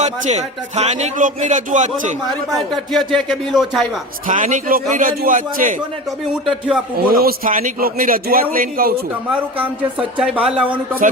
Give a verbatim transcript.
છે સ્થાનિક લોકની રજૂઆત છે મારી પાસે તથ્ય છે કે બિલ ઓછા આવ્યા સ્થાનિક લોકની રજૂઆત છે તો બી હું તથ્ય આપું હું સ્થાનિક લોકની રજૂઆત લઈને કહું છું તમારું કામ છે સચ્ચાઈ બહાર લાવવાનું